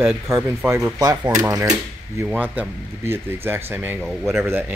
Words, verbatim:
carbon fiber platform on there, you want them to be at the exact same angle, whatever that angle